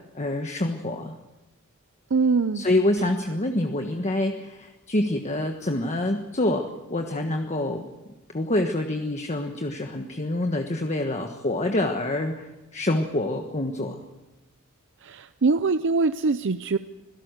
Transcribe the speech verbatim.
而生活。所嗯。以我想请问你，我应该具体地怎么做，我才能够不会说这一生就是很平庸的，就是为了活着而生活工作。您会因为自己觉